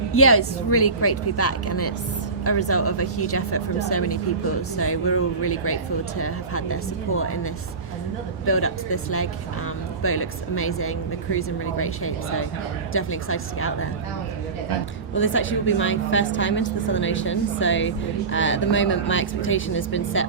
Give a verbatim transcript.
Yeah, it's really great to be back, and it's a result of a huge effort from so many people, so we're all really grateful to have had their support in this build up to this leg. Um, the boat looks amazing, the crew's in really great shape, so definitely excited to get out there. Well, this actually will be my first time into the Southern Ocean, so uh, at the moment my expectation has been set